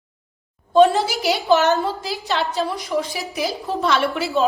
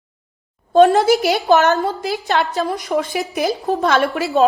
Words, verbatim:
অন্যদিকে কড়ার মধ্যে চার চামচ সর্ষের তেল খুব ভালো করে গরম